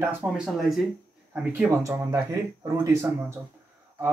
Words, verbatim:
ट्रान्सफर्मेसनलाई चाहिँ हामी के भन्छौँ भन्दाखेरि रोटेसन भन्छौँ।